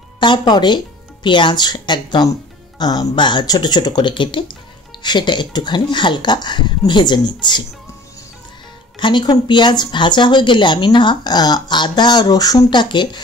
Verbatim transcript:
তারপরে পেঁয়াজ একদম বা ছোট ছোট করে কেটে সেটা একটুখানি হালকা ভেজে নিচ্ছি। খানিকক্ষণ পেঁয়াজ ভাজা হয়ে গেলে আমি না আদা রসুনটাকে